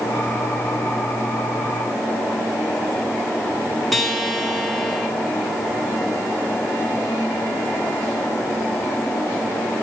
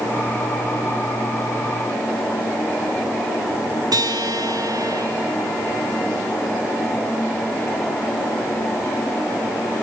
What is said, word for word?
(no speech)